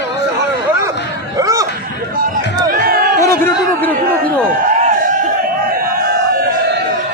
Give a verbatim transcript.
뚫어, 밀어, 뚫어, 밀어, 뚫어, 밀어.